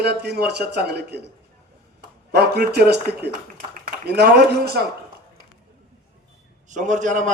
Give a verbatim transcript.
तीन वर्षात चांगले केले, कॉन्क्रीटचे रस्ते केले. मी नावं घेऊन सांगतो समोरच्याला.